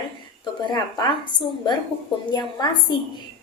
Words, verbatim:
beberapa sumber hukum yang masih